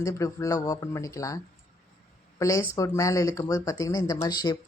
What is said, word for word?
வந்து இப்படி ஃபுல்லாக ஓப்பன் பண்ணிக்கலாம். இப்போ லேஸ் போட்டு மேலே இழுக்கும்போது பார்த்திங்கன்னா இந்த மாதிரி ஷேப்